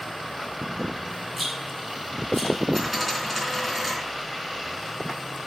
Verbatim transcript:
(no speech)